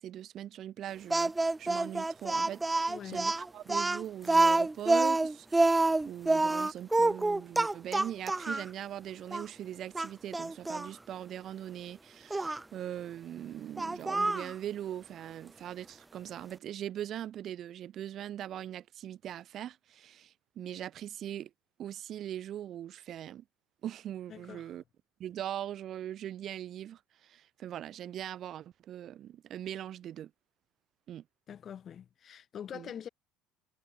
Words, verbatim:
rester deux semaines sur une plage, je, je m'ennuie trop. En fait, j'aime bien des jours où je repose, où dans un coup, je me baigne. Et après, j'aime bien avoir des journées où je fais des activités, donc soit faire du sport, des randonnées, euh, genre louer un vélo, enfin, faire des trucs comme ça. En fait, j'ai besoin un peu des deux. J'ai besoin d'avoir une activité à faire, mais j'apprécie aussi les jours où je fais rien, où je, je dors, je, je lis un livre. Enfin voilà, j'aime bien avoir un peu un mélange des deux. Mm. D'accord, oui. Donc toi, Mm. t'aimes bien